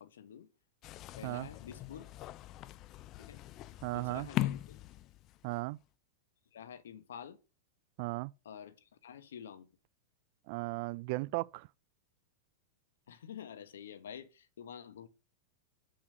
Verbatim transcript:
Option दो। हाँ दिसपुर, हाँ हाँ हाँ, तीसरा है इम्फाल, हाँ, और चौथा है शिलोंग। गैंगटॉक। अरे सही है भाई, तुम वहाँ घूम